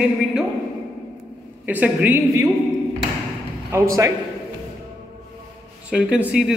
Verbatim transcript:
window. It's a green view outside, so you can see this